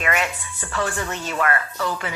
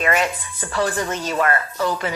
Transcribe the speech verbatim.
Supposedly you are open